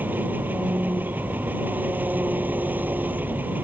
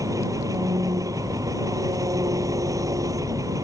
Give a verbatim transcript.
(no speech)